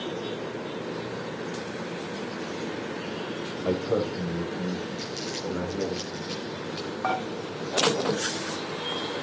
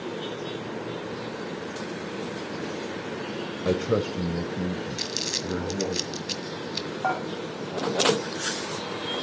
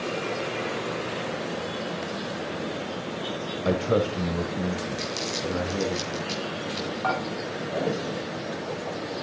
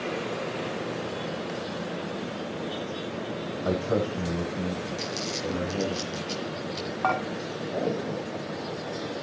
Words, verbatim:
I trust in your community, and I will.